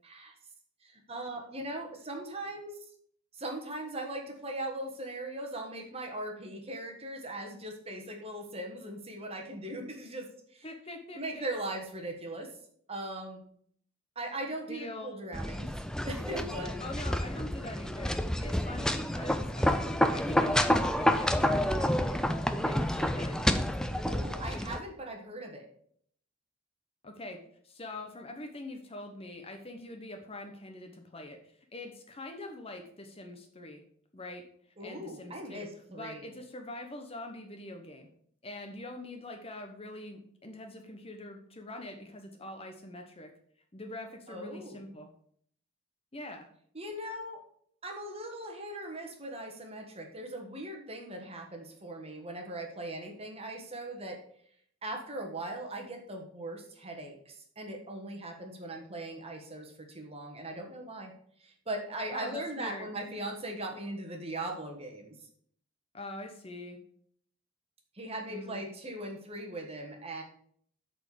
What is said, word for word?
Yes. Uh, you know, sometimes sometimes I like to play out little scenarios. I'll make my RP characters as just basic little Sims and see what I can do to just make their lives ridiculous. Um, I, I don't do the full drowning. Oh no, I don't do that I haven't, but I've heard of it. Okay, so from everything you've told me, I think you would be a prime candidate to play it. It's kind of like The Sims three, right? And The Ooh, Sims I two, miss but it's a three. survival zombie video game. And you don't need like a really intensive computer to run it because it's all isometric. The graphics are really Oh. simple. Yeah. You know, I'm a little hit or miss with isometric. There's a weird thing that happens for me whenever I play anything I S O that after a while I get the worst headaches, and it only happens when I'm playing I S Os for too long, and I don't know why. But I I Oh, that's learned that when weird. my fiancé got me into the Diablo games. Oh, I see. He had me play Mm. two and three with him, and